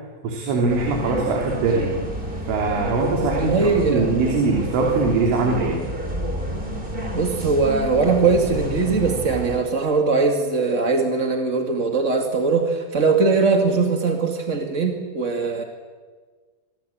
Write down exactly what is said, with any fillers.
خصوصا ان احنا خلاص في اخر تاني. فهو انت صحيح في الانجليزي مستواك في الانجليزي عامل ايه؟ بص، هو هو انا كويس في الانجليزي، بس يعني انا بصراحه برضه عايز عايز ان انا انمي برضه الموضوع ده، عايز اطوره. فلو كده ايه رايك نشوف مثلا كورس احنا الاثنين و